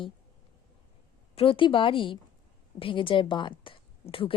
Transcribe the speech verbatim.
প্রতিবারই ভেঙে যায় বাঁধ, ঢুকে